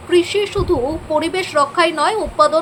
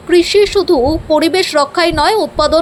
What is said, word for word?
কৃষি শুধু পরিবেশ রক্ষাই নয়, উৎপাদন